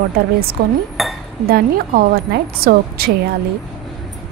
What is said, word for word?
Water వేసుకొని దాన్ని over night soak చేయాలి.